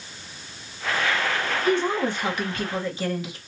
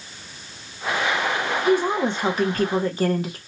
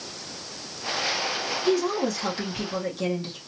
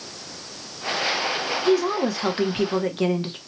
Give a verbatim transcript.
He's always helping people that get into